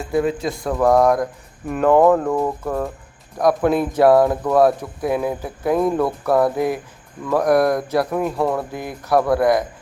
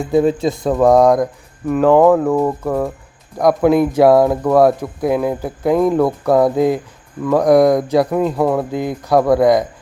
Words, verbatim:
ਇਸ ਦੇ ਵਿੱਚ ਸਵਾਰ ਨੌ ਲੋਕ ਆਪਣੀ ਜਾਨ ਗਵਾ ਚੁੱਕੇ ਨੇ ਤੇ ਕਈ ਲੋਕਾਂ ਦੇ ਜ਼ਖਮੀ ਹੋਣ ਦੀ ਖਬਰ ਹੈ।